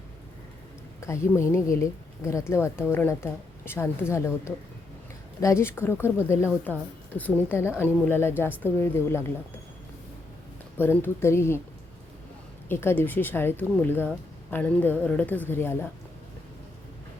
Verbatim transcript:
काही महिने गेले. घरातलं वातावरण आता शांत झालं होतं. राजेश खरोखर बदलला होता. तो सुनीताला आणि मुलाला जास्त वेळ देऊ लागला होता. परंतु तरीही एका दिवशी शाळेतून मुलगा आनंद रडतच घरी आला.